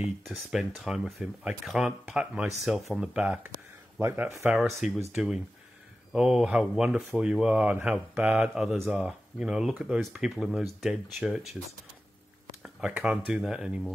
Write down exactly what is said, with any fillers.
need to spend time with him. I can't pat myself on the back like that Pharisee was doing. Oh, how wonderful you are and how bad others are. You know, look at those people in those dead churches. I can't do that anymore.